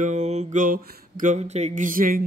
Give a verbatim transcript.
Go, go, go take a sing.